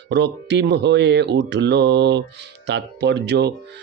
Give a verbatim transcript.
রক্তিম হয়ে উঠল। তাৎপর্য,